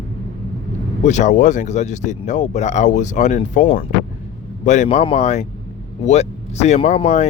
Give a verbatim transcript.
which I wasn't because I just didn't know, but I, I was uninformed. But in my mind, what, see, in my mind,